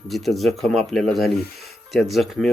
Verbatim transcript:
जिथं जखम आपल्याला झाली त्या जखमे